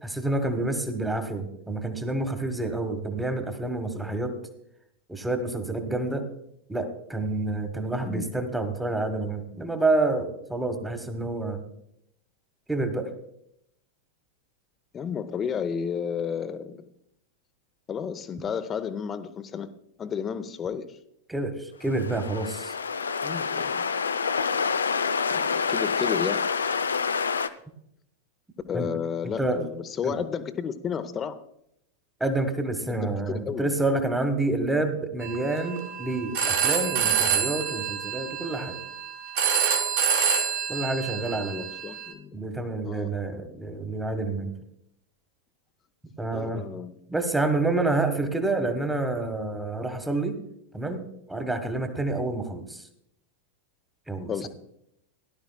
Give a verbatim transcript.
حسيت ان هو كان بيمثل بالعافيه، فما كانش دمه خفيف زي الاول. كان بيعمل افلام ومسرحيات وشويه مسلسلات جامده. لا كان كان الواحد بيستمتع وبيتفرج على عادل امام. لما بقى خلاص بحس ان هو كبر بقى. يا عم طبيعي. آه، خلاص انت عارف عادل امام عنده كام سنه؟ عادل امام الصغير. كبر كبر بقى خلاص. كبر كبر يعني. آه انت لا بس هو قدم كتير للسينما بصراحه. قدم كتير قدم كتير للسينما. كنت قوي. لسه اقول لك انا عندي اللاب مليان لافلام ومسرحيات ومسلسلات وكل حاجه. كل حاجه شغاله على هو اللاب. بصراحه. بتعمل اه. لعادل امام. ف... اه. بس يا عم المهم انا هقفل كده لان انا هروح اصلي. تمام وارجع اكلمك تاني اول ما اخلص. يلا خلص. سلام.